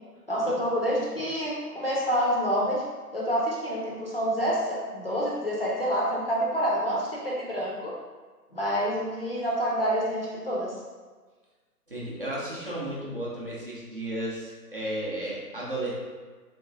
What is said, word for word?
Nossa, eu tô desde que começou as novas, eu tô assistindo. Tipo, são dezessete, doze, dezessete, sei lá, são cada temporada. Eu não assisti preto e branco, mas de na atualidade, assim, acho que todas. Entendi. Eu assisti uma muito boa também esses dias, é,